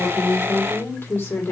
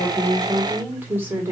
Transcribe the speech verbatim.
Opening clothing, Kusar